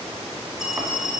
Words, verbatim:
(no speech)